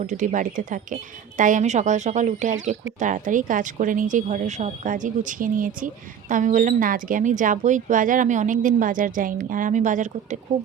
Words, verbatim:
যদি বাড়িতে থাকে। তাই আমি সকাল সকাল উঠে আজকে খুব তাড়াতাড়ি কাজ করে নিয়েছি, ঘরের সব কাজই গুছিয়ে নিয়েছি। তো আমি বললাম না, আজকে আমি যাবই বাজার, আমি অনেক দিন বাজার যাইনি, আর আমি বাজার করতে খুব